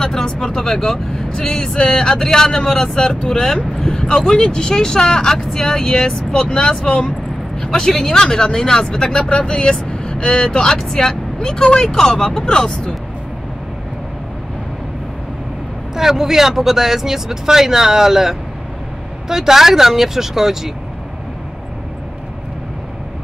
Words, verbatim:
transportowego, czyli z Adrianem oraz z Arturem. A ogólnie dzisiejsza akcja jest pod nazwą, właściwie nie mamy żadnej nazwy, tak naprawdę jest to akcja mikołajkowa, po prostu. Tak jak mówiłam, pogoda jest niezbyt fajna, ale to i tak nam nie przeszkodzi.